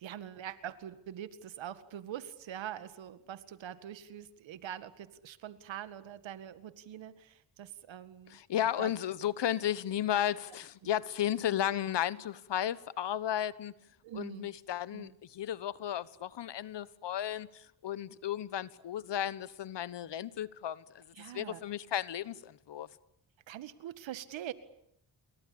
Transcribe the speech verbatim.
Ja, man merkt auch, du du lebst es auch bewusst, ja, also, was du da durchfühlst, egal ob jetzt spontan oder deine Routine, das, ähm, Ja, und so so könnte ich niemals jahrzehntelang Nine to Five arbeiten und Mhm. mich dann Mhm. jede Woche aufs Wochenende freuen und irgendwann froh sein, dass dann meine Rente kommt. Also, das wäre Ja, für mich kein Lebensentwurf. kann ich gut verstehen.